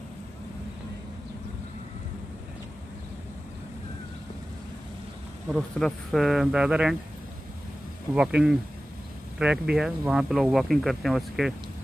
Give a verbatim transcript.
और उस तरफ the other and walking track भी है, वहाँ पे लोग वॉकिंग करते हैं। उसके